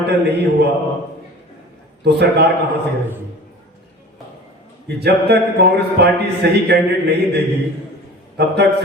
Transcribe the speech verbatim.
नहीं हुआ तो सरकार कहां से आएगी? कि जब तक कांग्रेस पार्टी सही कैंडिडेट नहीं देगी तब तक